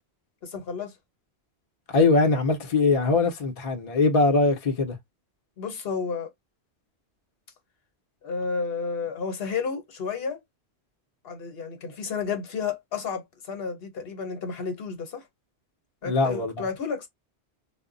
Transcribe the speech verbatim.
لسه مخلص. ايوه، يعني عملت فيه ايه؟ يعني هو نفس الامتحان، ايه بقى رأيك فيه كده؟ بص هو آه هو سهله شويه. عن- يعني كان في سنه جاب فيها اصعب سنه دي تقريبا، انت ما حليتوش ده صح؟ انا كنت لا كنت والله. بعته لك.